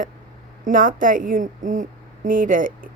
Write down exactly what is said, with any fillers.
not that you n- need it.